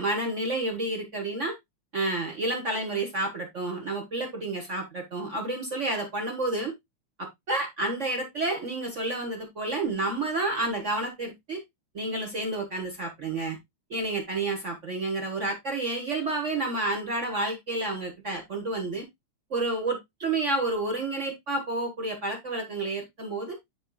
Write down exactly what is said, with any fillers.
மனநிலை எப்படி இருக்கு அப்படின்னா, அ இளம் தலைமுறை சாப்பிடட்டும், நம்ம பிள்ளை குட்டிங்க சாப்பிடட்டும் அப்படின்னு சொல்லி அத பண்ணும்போது, அப்ப அந்த இடத்துல நீங்க சொல்ல வந்தது போல, நம்ம தான் அந்த கவனத்த எடுத்து, நீங்களும் சேர்ந்து உட்கார்ந்து சாப்பிடுங்க. ஏன் நீங்க தனியா சாப்பிடுறீங்கங்கிற ஒரு அக்கறைய இயல்பாவே நம்ம அன்றாட வாழ்க்கையில அவங்க கிட்ட கொண்டு வந்து, ஒரு ஒற்றுமையா, ஒரு ஒருங்கிணைப்பா போகக்கூடிய பழக்கவழக்கங்கள ஏற்கும்போது,